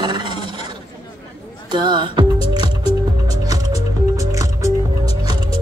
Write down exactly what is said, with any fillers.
Duh.